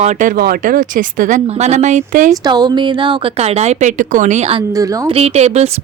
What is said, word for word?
Water water వచ్చేస్తుంది అన్నమాట. మనమైతే స్టవ్ మీద ఒక కడాయి పెట్టుకొని అందులో త్రీ టేబుల్